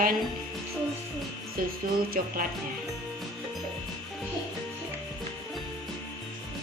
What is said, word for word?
susu, susu coklatnya.